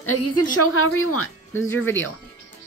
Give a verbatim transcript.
Uh, you can show however you want. This is your video.